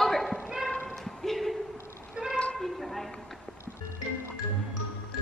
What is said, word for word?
Over. Come on. He tried.